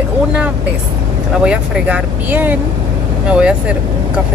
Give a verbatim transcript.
Una vez la voy a fregar bien, me voy a hacer un café